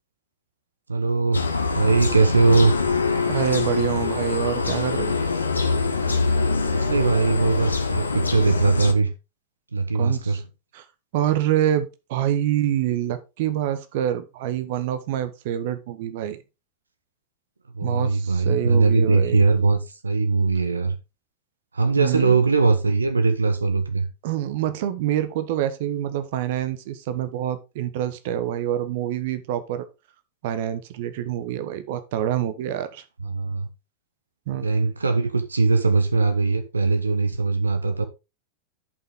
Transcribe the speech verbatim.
Hello भाई, कैसे हो? अरे बढ़िया हूँ भाई। और क्या कर रहे हो? कुछ नहीं भाई, वो बस एक पिक्चर देख रहा था अभी। लकी कौन भास्कर। स- अरे भाई, लक्की भास्कर भाई, one of my favourite movie भाई। बहुत वही भाई, सही मैंने मूवी अभी है देखी भाई। यार, बहुत सही मूवी है यार। हम जैसे लोगों हम्म। के लिए बहुत सही है, मिडिल क्लास वालों के लिए। मतलब मेरे को तो वैसे भी मतलब फाइनेंस इस सब में बहुत इंटरेस्ट है भाई, और मूवी भी प्रॉपर फाइनेंस रिलेटेड मूवी है भाई। बहुत तगड़ा मूवी है यार। हाँ। हम्म। बैंक का भी कुछ चीजें समझ में आ गई है, पहले जो नहीं समझ में आता था।